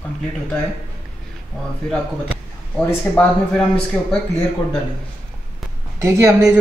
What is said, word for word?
Complete होता है और फिर आपको बता और इसके बाद में फिर हम इसके ऊपर क्लियर कोट डालेंगे। देखिए हमने जो